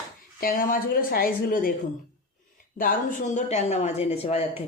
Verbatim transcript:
ট্যাংরা মাছগুলো সাইজগুলো দেখুন, দারুণ সুন্দর ট্যাংরা মাছ এনেছে বাজার থেকে।